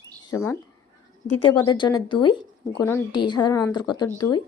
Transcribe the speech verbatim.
সমান দ্বিতীয় পদের জন্য দুই গুণন ডি সাধারণ অন্তর্গত দুই